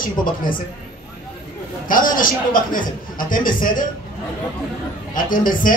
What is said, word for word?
אנשים פה בכנסת? כמה אנשים פה בכנסת? אתם בסדר? אתם בסדר?